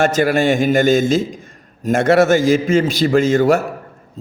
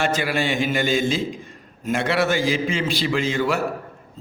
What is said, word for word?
ಆಚರಣೆಯ ಹಿನ್ನೆಲೆಯಲ್ಲಿ ನಗರದ ಎ ಪಿ ಎಂ ಸಿ ಬಳಿ ಇರುವ